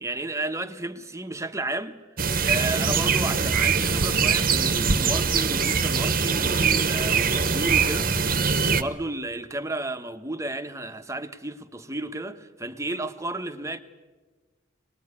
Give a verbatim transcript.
يعني انا دلوقتي فهمت السين بشكل عام. آه، انا برضو عشان عندي خبره شويه في الماركتنج والديجيتال ماركتنج والتصوير وكده، وبرضو ال- الكاميرا موجوده، يعني ه- هساعدك كتير في التصوير وكده. فانت ايه الافكار اللي في دماغك